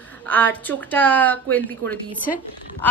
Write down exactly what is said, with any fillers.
আর চোখটা কোয়েলদি করে দিয়েছে।